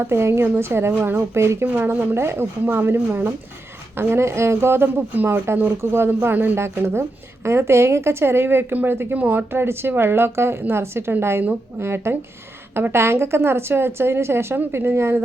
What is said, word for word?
തേങ്ങ ഒന്ന് ചിരവ് വേണം, ഉപ്പേരിക്കും വേണം, നമ്മുടെ ഉപ്പുമാവിനും വേണം. അങ്ങനെ ഗോതമ്പ് ഉപ്പുമാവ് കേട്ടോ, നുറുക്ക് ഗോതമ്പാണ് ഉണ്ടാക്കുന്നത്. അങ്ങനെ തേങ്ങയൊക്കെ ചിരവി വയ്ക്കുമ്പോഴത്തേക്കും മോട്ടർ അടിച്ച് വെള്ളമൊക്കെ നിറച്ചിട്ടുണ്ടായിരുന്നു ഏട്ടൻ. അപ്പോൾ ടാങ്കൊക്കെ നിറച്ച് വെച്ചതിന് ശേഷം പിന്നെ ഞാനിത്